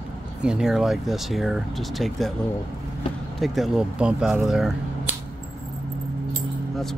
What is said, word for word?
in here like this here. Just take that little take that little bump out of there. That's